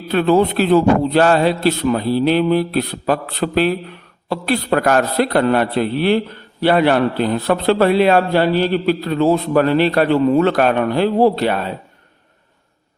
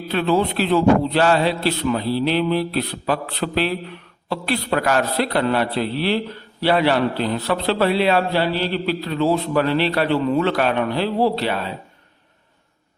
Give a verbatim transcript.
पितृदोष की जो पूजा है किस महीने में, किस पक्ष पे और किस प्रकार से करना चाहिए यह जानते हैं। सबसे पहले आप जानिए कि पितृदोष बनने का जो मूल कारण है वो क्या है।